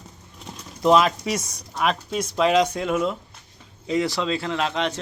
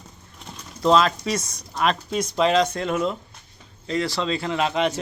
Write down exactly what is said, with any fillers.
তো আট পিস আট পিস পায়রা সেল হলো, এই যে সব এখানে রাখা আছে।